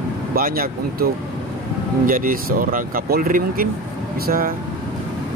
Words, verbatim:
banyak untuk menjadi seorang Kapolri, mungkin bisa